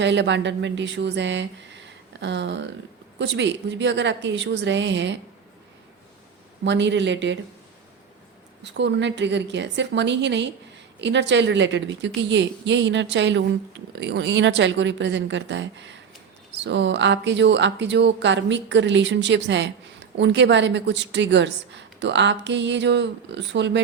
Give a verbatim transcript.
Child अबांडनमेंट issues हैं, कुछ भी कुछ भी अगर आपके इश्यूज़ रहे हैं मनी रिलेटेड, उसको उन्होंने ट्रिगर किया है। सिर्फ मनी ही नहीं, इनर चाइल्ड रिलेटेड भी, क्योंकि ये ये इनर चाइल्ड उन इनर चाइल्ड को रिप्रेजेंट करता है। सो so, आपके जो आपकी जो कार्मिक रिलेशनशिप्स हैं उनके बारे में कुछ ट्रिगर्स, तो आपके ये जो सोलमेट